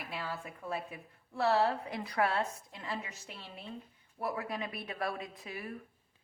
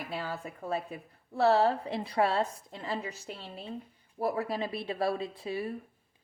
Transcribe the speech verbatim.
now as a collective. Love and trust and understanding, what we're going to be devoted to,